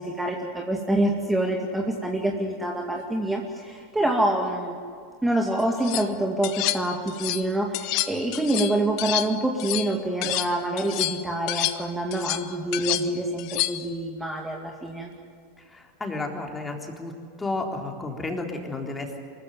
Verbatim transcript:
tutta questa reazione, tutta questa negatività da parte mia, però non lo so, ho sempre avuto un po' questa attitudine, no? E quindi ne volevo parlare un pochino per magari evitare, ecco, andando avanti, di reagire sempre così male alla fine. Allora, guarda, innanzitutto, uhm, comprendo che non deve ess